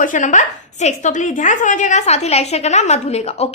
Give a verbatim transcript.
Question number six. तो please ध्यान समझिएगा, साथ ही लाइक शेयर करना मत भूलिएगा। ओके।